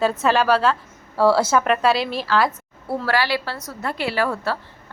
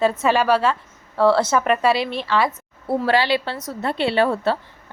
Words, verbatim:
तर चला बघा, अशा प्रकारे मी आज उमरा लेपन सुद्धा केलं होतं